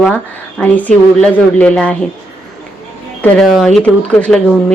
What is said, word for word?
आणि सीवूडला जोडलेला आहे. तर इथे उत्कर्षला घेऊन मी